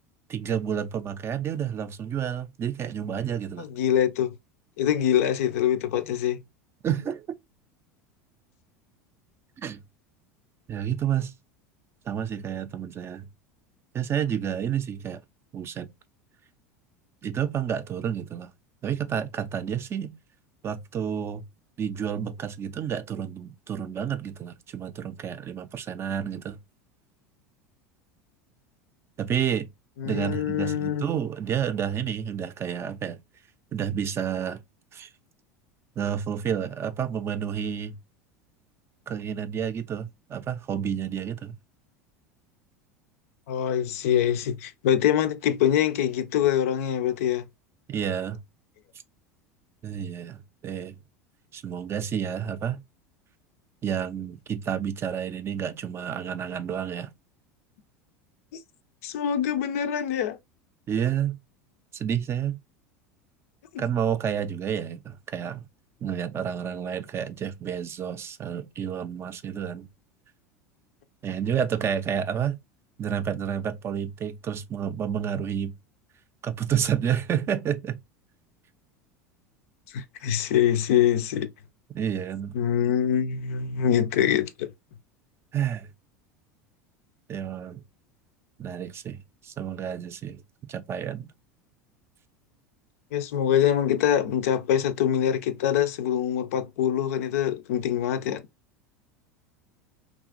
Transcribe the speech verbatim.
Tiga bulan pemakaian dia udah langsung jual. Jadi kayak nyoba aja gitu loh. Gila itu. Itu gila sih, itu lebih tepatnya sih. Ya gitu mas. Sama sih kayak teman saya. Ya saya juga ini sih kayak buset. Itu apa nggak turun gitu loh. Tapi kata kata dia sih waktu dijual bekas gitu nggak turun turun banget gitu loh. Cuma turun kayak lima persenan gitu. Tapi dengan harga segitu Hmm, dia udah ini udah kayak apa ya? Udah bisa nge-fulfill apa memenuhi keinginan dia gitu, apa hobinya dia gitu. oh, I see, I see. Berarti emang tipenya yang kayak gitu kayak orangnya ya, berarti ya. Iya, eh, iya. Eh, semoga sih ya apa yang kita bicarain ini nggak cuma angan-angan doang ya. Semoga beneran ya. Iya, sedih saya. Kan mau kaya juga ya itu. Kayak ngelihat orang-orang lain kayak Jeff Bezos, eh, Elon Musk gitu kan. Ya juga tuh kayak kayak apa? Nyerempet-nyerempet politik terus meng- mempengaruhi keputusannya. I see, I see, I see. Iya kan. Hmm, gitu, gitu. Ya, menarik sih. Semoga aja sih pencapaian. Ya semoga aja emang kita mencapai satu miliar kita dah sebelum umur empat puluh kan, itu penting banget ya.